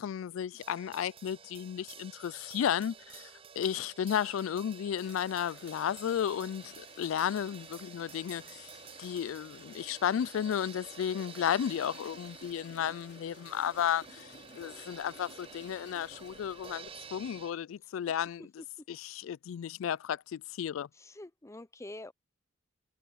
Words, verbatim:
Sachen sich aneignet, die ihn nicht interessieren. Ich bin da schon irgendwie in meiner Blase und lerne wirklich nur Dinge, die, äh, ich spannend finde und deswegen bleiben die auch irgendwie in meinem Leben. Aber es sind einfach so Dinge in der Schule, wo man gezwungen wurde, die zu lernen, dass ich, äh, die nicht mehr praktiziere. Okay.